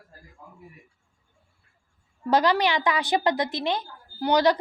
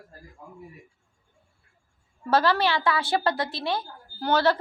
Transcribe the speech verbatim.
बघा मी आता अशा पद्धतीने मोदक